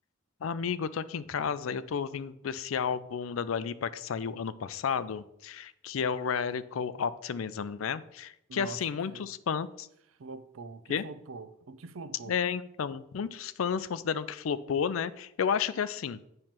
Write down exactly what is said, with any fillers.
Amigo, eu tô aqui em casa e eu tô ouvindo esse álbum da Dua Lipa que saiu ano passado, que é o Radical Optimism, né? Que assim, Nossa, muitos fãs. flopou. O que Quê? flopou? O que flopou? É, então, muitos fãs consideram que flopou, né? Eu acho que assim.